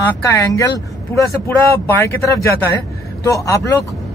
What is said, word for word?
आंख का एंगल पूरा से पूरा बाएं की तरफ जाता है। तो आप लोग